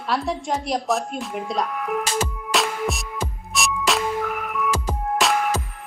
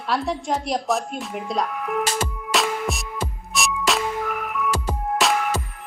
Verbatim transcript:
అంతర్జాతీయ పర్ఫ్యూమ్ విడుదల.